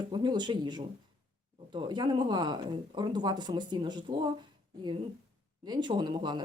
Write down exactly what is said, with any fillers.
вогню лише їжу. Тобто я не могла орендувати самостійно житло, і ну, я нічого не могла